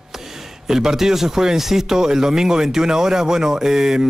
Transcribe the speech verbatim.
El partido se juega, insisto, el domingo veintiuna horas. Bueno, eh,